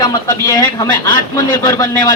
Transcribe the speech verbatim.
का मतलब ये है कि हमें आत्मनिर्भर बनने वाले